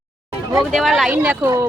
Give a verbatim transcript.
ভোগ দেওয়ার লাইন দেখো,